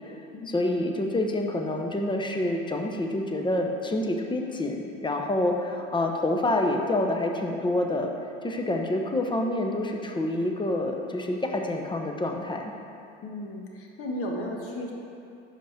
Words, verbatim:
所以就最近可能真的是整体就觉得身体特别紧，然后，呃，头发也掉的还挺多的，就是感觉各方面都是处于一个就是亚健康的状态。嗯，那你有没有去